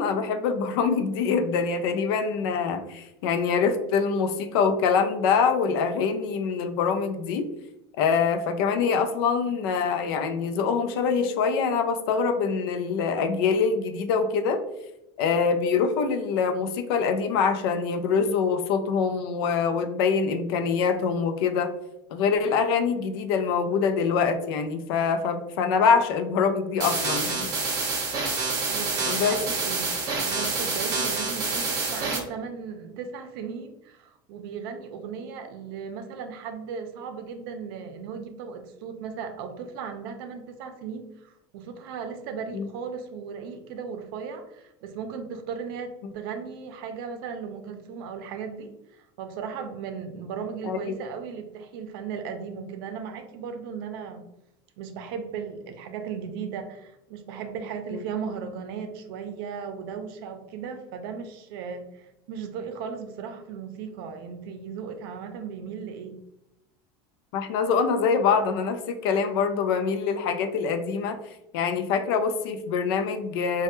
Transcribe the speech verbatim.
انا بحب البرامج دي جدا يعني تقريبا، آه، يعني عرفت الموسيقى والكلام ده والاغاني من البرامج دي. آه، فكمان هي اصلا آه، يعني ذوقهم شبهي شويه. انا بستغرب ان الاجيال الجديده وكده آه، بيروحوا للموسيقى القديمه عشان يبرزوا صوتهم و- وتبين امكانياتهم وكده، غير الاغاني الجديده الموجوده دلوقتي يعني. ف... ف... فانا بعشق البرامج دي اصلا يعني. بس بالظبط تلاقيه مثلا يكون طفل عنده ثمانية تسع سنين وبيغني أغنية لمثلا حد صعب جدا إن هو يجيب طبقة الصوت مثلا، أو طفلة عندها ثمانية تسع سنين وصوتها لسه بريء خالص ورقيق كده ورفيع، بس ممكن تختار إن هي تغني حاجة مثلا لأم كلثوم أو الحاجات دي. فبصراحة من البرامج الكويسة قوي اللي بتحيي الفن القديم وكده. أنا معاكي برضو إن أنا مش بحب ال- الحاجات الجديدة، مش بحب الحاجات اللي فيها مهرجانات شوية ودوشة وكده، فده مش مش ذوقي خالص بصراحة في الموسيقى. انتي ذوقك عامة بيميل لإيه؟ ما احنا ذوقنا زي بعض، انا نفس الكلام برضو بميل للحاجات القديمة. يعني فاكرة بصي في برنامج